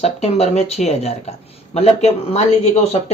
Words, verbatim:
सितंबर में छः हज़ार का, मतलब कि मान लीजिए कि वो